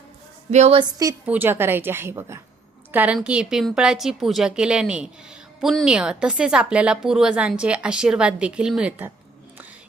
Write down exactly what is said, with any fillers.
व्यवस्थित पूजा करायची आहे बघा. कारण की पिंपळाची पूजा केल्याने पुण्य तसेच आपल्याला पूर्वजांचे आशीर्वाद देखील मिळतात.